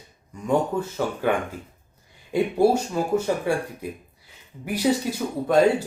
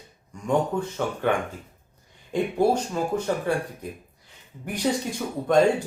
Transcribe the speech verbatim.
মকর সংক্রান্তি। এই পৌষ মকর সংক্রান্তিতে বিশেষ কিছু উপায়ে